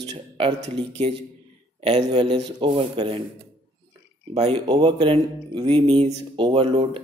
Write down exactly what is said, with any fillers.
earth leakage as well as overcurrent. By overcurrent we means overload